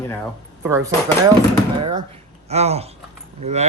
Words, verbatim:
you know, throw something else in there. Oh, look at that.